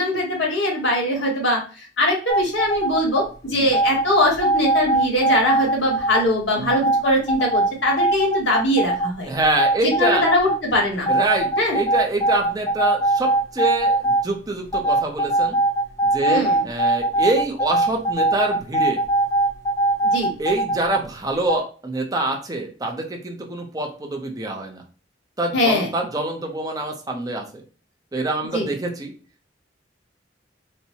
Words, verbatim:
পেতে পারি, এর বাইরে হয়তোবা আরেকটা বিষয় আমি বলব যে এত অসৎ নেতার ভিড়ে যারা হয়তোবা ভালো বা ভালো কিছু করার চিন্তা করছে তাদেরকে কিন্তু দাবিয়ে রাখা হয়। হ্যাঁ, এইটা তারা উঠতে পারে না। রাইট, এটা এটা আপনি একটা সবচেয়ে যুক্তিযুক্ত কথা বলেছেন যে এই অসৎ নেতার ভিড়ে জি এই যারা ভালো নেতা আছে তাদেরকে কিন্তু কোনো পদ পদবি দেওয়া হয় না। তার তার জ্বলন্ত প্রমাণ আমার সামনে আছে, তো এরা আমরা দেখেছি।